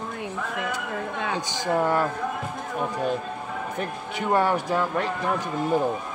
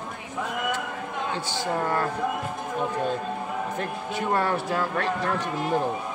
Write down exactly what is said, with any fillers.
It's, uh, okay, I think two hours down, right down to the middle.